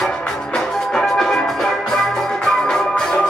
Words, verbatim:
(no speech)